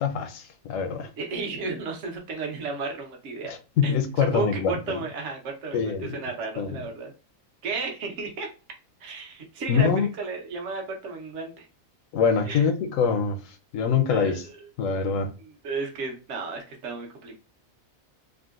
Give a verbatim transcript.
Está fácil, la verdad. Y yo no sé, no tengo ni la más remota idea. Es cuarto Supongo que cuarto, me... Ajá, cuarto menguante suena raro, la verdad. ¿Qué? Sí, no. La película llamada Cuarto Menguante. Bueno, aquí en México yo nunca la hice, la verdad. Es que, no, es que está muy complicado.